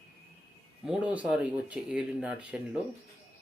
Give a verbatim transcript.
మూడోసారి వచ్చే ఏలినాటి శనిలో